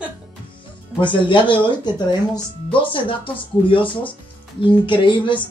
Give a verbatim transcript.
Pues el día de hoy te traemos doce datos curiosos increíbles